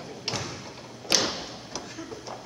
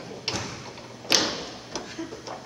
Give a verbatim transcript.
(no speech)